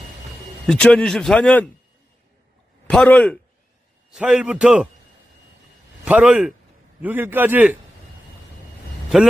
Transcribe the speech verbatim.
이천이십사년 팔월 사일부터 팔월 육일까지 전남